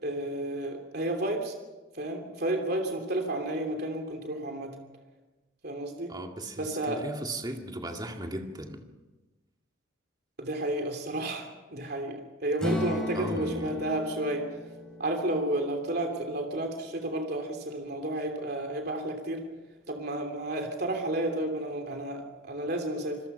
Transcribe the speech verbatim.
آه، هي فايبس، فاهم؟ فايبس مختلفة عن أي مكان ممكن تروحه عامة، فاهم قصدي؟ اه بس بس اسكندرية في الصيف بتبقى زحمة جدا. دي حقيقة الصراحة. دي حقيقة، هي برضه محتاجة تبقى اه شبه دهب شوية. عارف، لو لو طلعت لو طلعت في الشتاء برضه أحس إن الموضوع هيبقى هيبقى أحلى كتير. طب ما ما اقترح عليا، طيب أنا أنا أنا لازم أسافر.